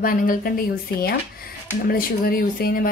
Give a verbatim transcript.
പാനങ്ങൾ കണ്ട് യൂസ് ചെയ്യാം. നമ്മൾ ഷുഗർ യൂസ് ചെയ്യുന്ന